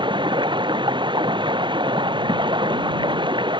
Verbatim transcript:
(no speech)